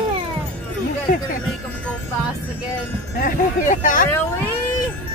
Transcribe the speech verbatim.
You guys gonna make them go fast again? Yeah. Really?